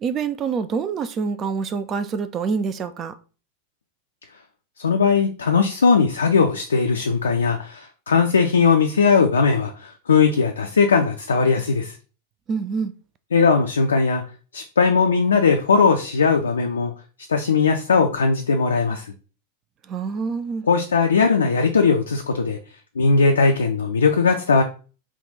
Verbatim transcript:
イベントのどんな瞬間を紹介するといいんでしょうか？その場合、楽しそうに作業をしている瞬間や、完成品を見せ合う場面は、雰囲気や達成感が伝わりやすいです。うんうん。笑顔の瞬間や、失敗もみんなでフォローし合う場面も、親しみやすさを感じてもらえます。ああ、こうしたリアルなやりとりを映すことで、民芸体験の魅力が伝わる。